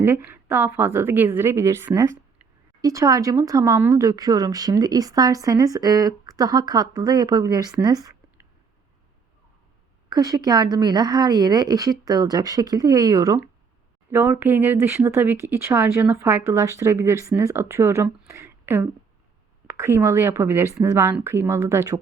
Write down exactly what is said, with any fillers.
daha fazla da gezdirebilirsiniz. İç harcımın tamamını döküyorum şimdi. İsterseniz daha katlı da yapabilirsiniz. Kaşık yardımıyla her yere eşit dağılacak şekilde yayıyorum. Lor peyniri dışında tabii ki iç harcını farklılaştırabilirsiniz. Atıyorum kıymalı yapabilirsiniz. Ben kıymalı da çok